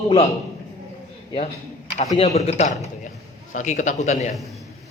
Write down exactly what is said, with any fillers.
ulang, ya, hatinya bergetar gitu ya, saking ketakutannya.